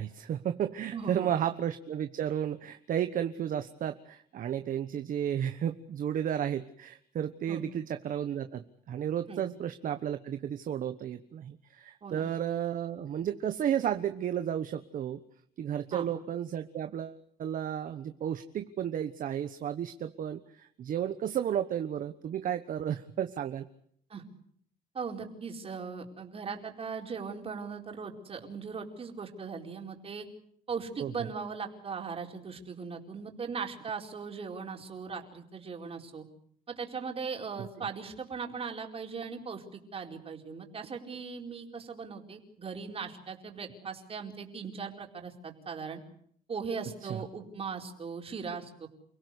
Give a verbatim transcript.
हो, तर मग हा हो. प्रश्न विचारून त्याही कन्फ्यूज असतात आणि त्यांचे जे जोडीदार आहेत, तर ते हो. देखील चक्रावून जातात आणि हं. रोजचाच प्रश्न आपल्याला कधी-कधी सोडवता येत नाही. हो ना. तर अ, म्हणजे कसं हे साध्य केलं जाऊ शकतं हो, की घरच्या हां, हां. लोकांसाठी आपल्याला म्हणजे पौष्टिक पण द्यायचं आहे, स्वादिष्ट पण. जेवण कसं बनवता येईल बरं? तुम्ही काय कर सांगाल? हो, नक्कीच. अ, घरात आता जेवण बनवणं तर रोजचं म्हणजे रोजचीच गोष्ट झाली आहे. मग ते पौष्टिक हो, हो. बनवावं लागतं आहाराच्या दृष्टिकोनातून. मग ते नाश्ता असो, जेवण असो, रात्रीचं जेवण असो. मग त्याच्यामध्ये अ, अगदी. स्वादिष्टपणा पण आला पाहिजे आणि पौष्टिकता आली पाहिजे. मग त्यासाठी मी कसं बनवते, घरी नाश्त्याचे ब्रेकफास्टचे आमचे तीन चार प्रकार असतात साधारण. पोहे असतो, अच्छा. उपमा असतो, शिरा असतो.